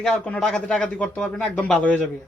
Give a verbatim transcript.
আর কোনো ডাকাতি টাকাতি করতে পারবে না, একদম ভালো হয়ে যাবে।